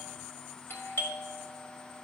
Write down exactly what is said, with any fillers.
(no speech)